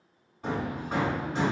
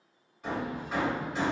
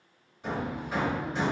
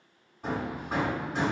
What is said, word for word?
(no speech)